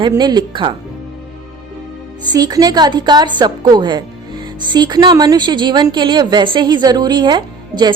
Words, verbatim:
साहब ने लिखा, सीखने का अधिकार सबको है। सीखना मनुष्य जीवन के लिए वैसे ही जरूरी है जैसे